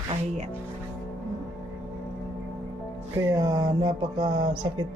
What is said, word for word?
kahiya. Kaya napakasakit